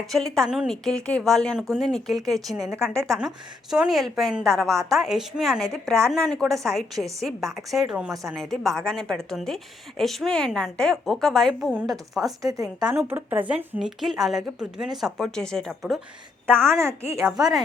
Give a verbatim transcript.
Actually తను నిఖిల్కి ఇవ్వాలి అనుకుంది, నిఖిల్కే ఇచ్చింది. ఎందుకంటే తను సోని వెళ్ళిపోయిన తర్వాత యష్మి అనేది ప్రేరణని కూడా సైడ్ చేసి బ్యాక్ సైడ్ రూమర్స్ అనేది బాగానే పెడుతుంది. యష్మి ఏంటంటే ఒక వైపు ఉండదు. ఫస్ట్ థింగ్ తను ఇప్పుడు ప్రజెంట్ నిఖిల్ అలాగే పృథ్వీని సపోర్ట్ చేసేటప్పుడు తనకి ఎవరైనా